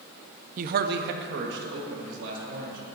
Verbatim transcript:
He hardly had courage to open his last orange.